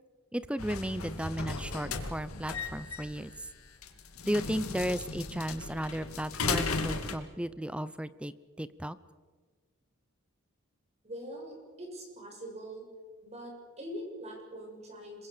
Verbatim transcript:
It could remain the dominant short form platform for years. Do you think there is a chance another platform would completely overtake TikTok? Well, it's possible, but any platform trying